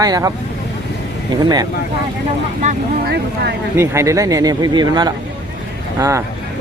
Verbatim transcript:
ให้นะครับเห็นคุณแม่นี่ให้ได้เลยเนี่ยเนี่ยพี่ๆมันมาแล้วอ่า